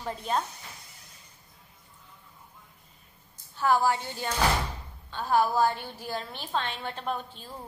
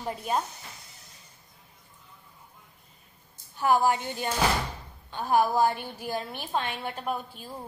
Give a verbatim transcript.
बढ़िया। How are you, dear? How are you, dear me? Fine. What about you?